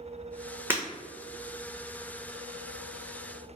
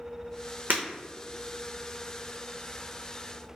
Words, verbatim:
(no speech)